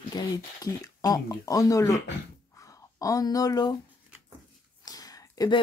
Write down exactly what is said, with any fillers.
Galeti en, en holo. En holo. Et ben